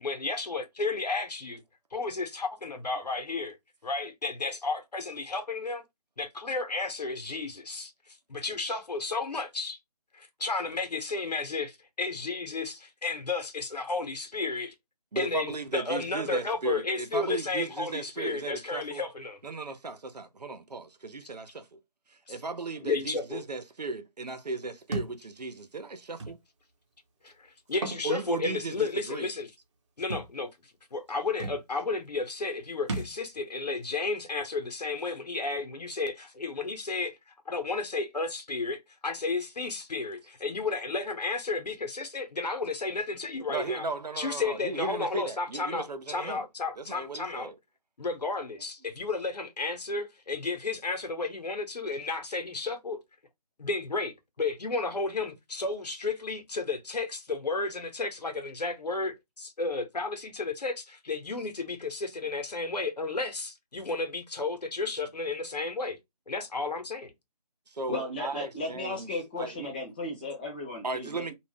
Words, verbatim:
when Yeshua clearly asks you, who is this talking about right here, right? That that's are presently helping them. The clear answer is Jesus. But you shuffle so much trying to make it seem as if it's Jesus and thus it's the Holy Spirit. But and then the, another helper spirit, is still the same Holy Spirit that's currently helping them. No, no, no, stop, stop, stop. Hold on, pause. Because you said I shuffle. If I believe that yeah, Jesus shuffle. is that spirit, and I say it's that spirit which is Jesus, did I shuffle? Yes, you shuffle. And listen, listen, listen. No, no, no. I wouldn't. Uh, I wouldn't be upset if you were consistent and let James answer the same way when he asked. When you said, when he said, I don't want to say a spirit. I say it's the spirit, and you would have let him answer and be consistent. Then I wouldn't say nothing to you right no, now. No, no, no. You no, said no, that. No, hold on, hold on. Stop. Time out. Time out. Time, time, time out. Regardless, if you would have let him answer and give his answer the way he wanted to, and not say he shuffled, then great. But if you want to hold him so strictly to the text, the words in the text, like an exact word uh, fallacy to the text, then you need to be consistent in that same way, unless you want to be told that you're shuffling in the same way. And that's all I'm saying. So well, let, let, let me ask you a question again, please, uh, everyone. All right, please. just let me